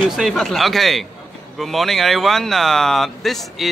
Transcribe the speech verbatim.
You say first. Okay. Good morning, everyone. Uh, this is